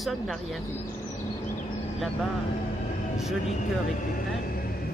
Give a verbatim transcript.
Personne n'a rien vu. Là-bas, joli cœur et pépin,